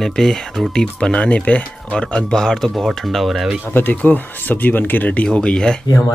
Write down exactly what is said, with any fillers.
पे रोटी बनाने पे, और बाहर तो बहुत ठंडा हो रहा है भाई। यहाँ पे देखो सब्जी बन के रेडी हो गई है। ये हमारे